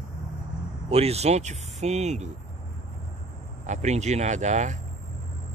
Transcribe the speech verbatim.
Horizonte fundo. Aprendi a nadar